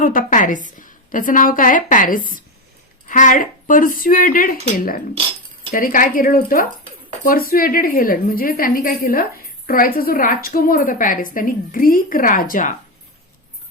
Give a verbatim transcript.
होता पॅरिस, त्याचं नाव काय आहे पॅरिस, हॅड परस्युएडेड हेलन. त्याने काय केलेलं होतं, परस्युएडेड हेलन म्हणजे त्यांनी काय केलं, ट्रॉयचा जो राजकुमार होता पॅरिस, त्यांनी ग्रीक राजा